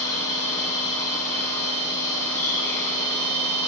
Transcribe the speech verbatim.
(no speech)